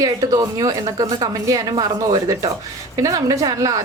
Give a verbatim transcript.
ആയിട്ട് തോന്നിയോ എന്നൊക്കെ ഒന്ന് കമൻറ്റ് ചെയ്യാനും മറന്നു പോകരുത് കേട്ടോ. പിന്നെ നമ്മുടെ ചാനൽ